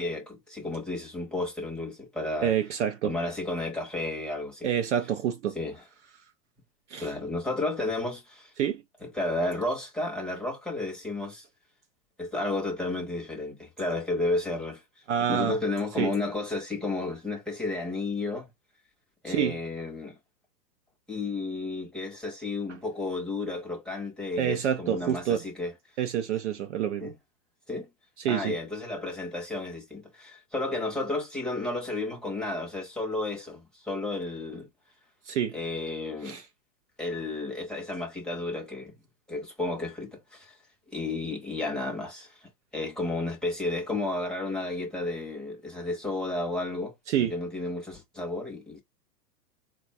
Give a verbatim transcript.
eh, sí, como tú dices, un postre, un dulce, para Exacto, tomar así con el café, algo así. exacto, justo. Sí, claro. Nosotros tenemos, ¿Sí? eh, claro, la rosca, a la rosca le decimos es algo totalmente diferente. Claro, es que debe ser. Nosotros Ah, tenemos como sí, una cosa así, como una especie de anillo, sí, eh, y que es así un poco dura, crocante, y es como exacto, una masa justo. así que. Es eso, es eso, es lo ¿Sí? mismo. ¿Sí? Sí, Ah, ya, sí. entonces la presentación es distinta. Solo que nosotros sí no, no lo servimos con nada, o sea, es solo eso, solo el, Sí, eh, el, esa, esa masita dura que, que supongo que es frita. Y, y ya nada más. Es como una especie de, es como agarrar una galleta de esas de soda o algo, que sí. no tiene mucho sabor y,